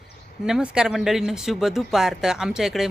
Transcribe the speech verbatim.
नमस्कार मंडळींनो, शुभ दुपार. तर आमच्या इकडे